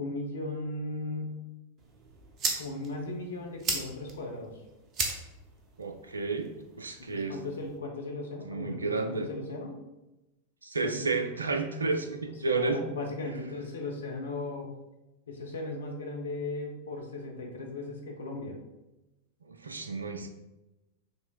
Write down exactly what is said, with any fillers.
un millón, como más de un millón de kilómetros cuadrados. Ok, pues que... ¿Cuánto es el, cuánto es el océano? Muy grande. ¿Cuánto es el océano? sesenta y tres millones. Básicamente, entonces el océano, ese océano es más grande por sesenta y tres veces que Colombia. Pues no es